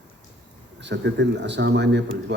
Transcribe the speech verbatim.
സത്യത്തിൽ അസാമാന്യ പ്രതിഭ